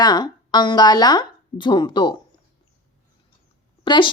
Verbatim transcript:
अंगाला झोंबतो. प्रश्न